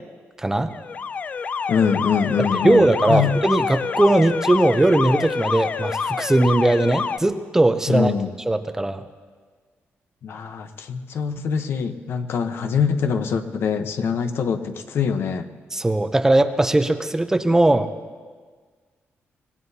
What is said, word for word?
かな。うんうんうんだって寮だから本当に学校の日中も夜寝る時まで、まあ、複数人部屋でねずっと知らない場所だったから、まあ、緊張するし、なんか初めての場所で知らない人とってきついよね。そうだからやっぱ就職する時も